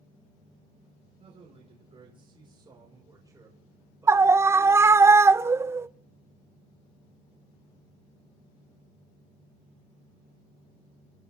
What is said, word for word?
Not only did the birds cease song or chirp, but